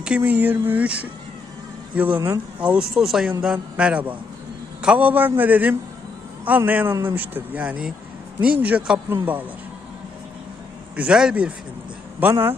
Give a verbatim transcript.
iki bin yirmi üç yılının Ağustos ayından merhaba. Kavabarna dedim, anlayan anlamıştır. Yani Ninja Kaplumbağalar. Güzel bir filmdi. Bana